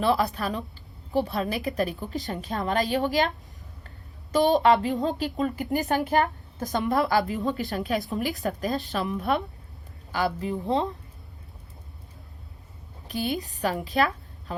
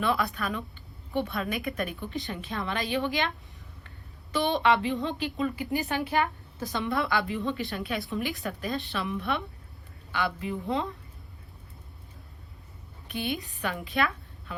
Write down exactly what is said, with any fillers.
नौ स्थानों को भरने के तरीकों की संख्या हमारा ये हो गया। तो आव्यूहों की कुल कितनी संख्या, तो संभव आव्यूहों की संख्या, इसको हम लिख सकते हैं संभव आव्यूहों की संख्या